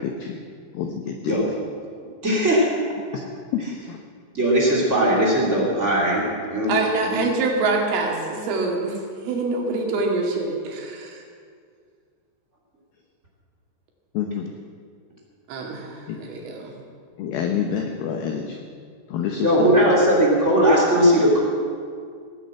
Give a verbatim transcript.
Pictures. Supposed to get Yo. Yo, this is fire. This is dope. All right. Um, All right, now enter broadcast. So ain't nobody doing your shit. Mm-hmm. Um, there we go. You add me back, bro. I added you. Oh, this is Yo, who the hell said the code? I still see the code.